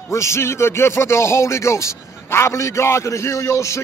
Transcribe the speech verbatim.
receive the gift of the Holy Ghost. I believe God can heal your sick.